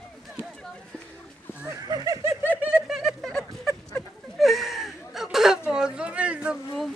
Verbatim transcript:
Apa foto benim bu?